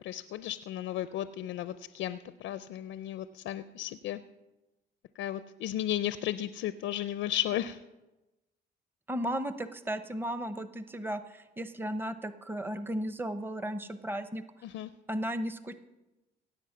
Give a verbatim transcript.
происходит, что на Новый год именно вот с кем-то празднуем, а не вот сами по себе. Такая вот изменение в традиции тоже небольшое. А мама-то, кстати, мама вот у тебя, если она так, э, организовывала раньше праздник, Мгм. она не ску